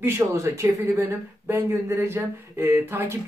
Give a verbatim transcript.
Bir şey olursa kefili benim. Ben göndereceğim. E, takip